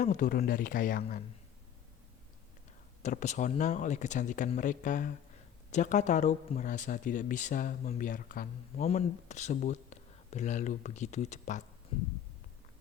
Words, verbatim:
yang turun dari kayangan. Terpesona oleh kecantikan mereka, Jaka Tarub merasa tidak bisa membiarkan momen tersebut berlalu begitu cepat.